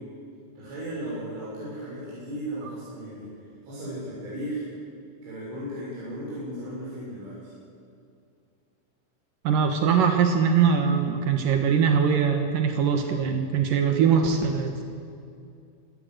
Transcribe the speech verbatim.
تخيل لو لو كان حاجات كتيرة وحصل يعني حصلت في التاريخ، كانت ممكن كان ممكن زماننا فين دلوقتي. أنا بصراحة حاسس إن إحنا ما كانش هيبقى لينا هوية تاني خلاص كده يعني، ما كانش هيبقى في مصر دلوقتي.